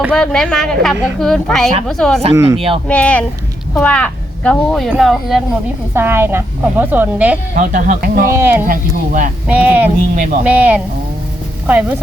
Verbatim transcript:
เบิ่งได้มากันขับกลางคืนไผ่บ่สนสักอย่างเดียวแม่นเพราะว่ากระหู้อยู่นอกเพื่อนบ่มีผู้ชายนะของบ่สนเด้เขาจะเฮาแม่นทางที่ฮู้ว่าแม่นยิงแม่นบ่แม่นข่อยบ่